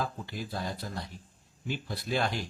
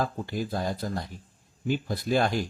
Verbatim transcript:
कुठे जायचं नाही, मी फसले आहे